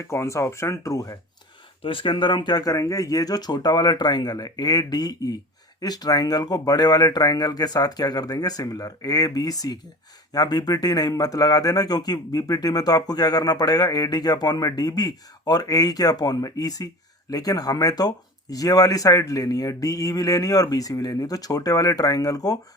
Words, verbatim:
कौन सा option true है। तो इसके अंदर हम क्या करेंगे, ये जो छोटा वाला ट्राइंगल है ए डी ई, इस ट्राइंगल को बड़े वाले ट्राइंगल के साथ क्या कर देंगे, सिमिलर, ए बी सी के। यहाँ बीपीटी नहीं मत लगा देना, क्योंकि बीपीटी में तो आपको क्या करना पड़ेगा, ए डी के अपॉन में डी बी और ए ई के अपॉन में ई सी, लेकिन हमें तो ये वाली साइड लेनी है, डी ई भी लेनी है और बी सी भी लेनी है। तो छोटे वाले ट्राइंगल को